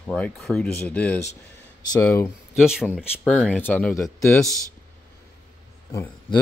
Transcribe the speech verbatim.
right? Crude as it is. So just from experience, I know that this, uh, this